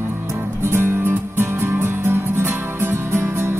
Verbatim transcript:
(no speech)